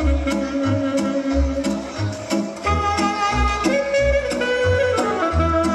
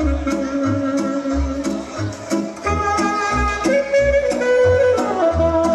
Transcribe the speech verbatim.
(no speech)